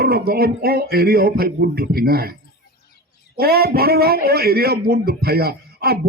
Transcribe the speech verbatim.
all area of my wood to Pinay. Oh, Bonora, all area of wood to Paya.